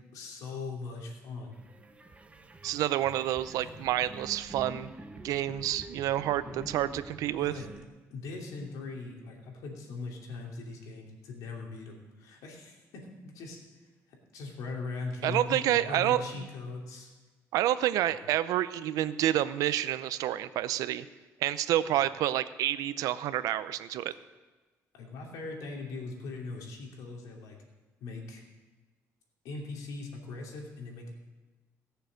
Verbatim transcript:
So much fun. It's another one of those like mindless fun games, you know, hard that's hard to compete with. This and three, like I put so much time to these games to never beat them. just, just run around. I don't think I, I don't, I don't think I ever even did a mission in the story in Vice City, and still probably put like eighty to a hundred hours into it. Like my favorite thing to do was put in those cheat codes that like make N P Cs aggressive and then make